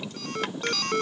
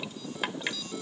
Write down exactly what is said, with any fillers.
(no speech)